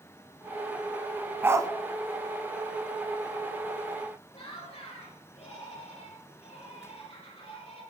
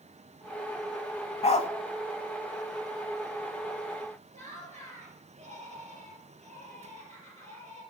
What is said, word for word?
(no speech)